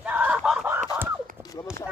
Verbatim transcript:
No!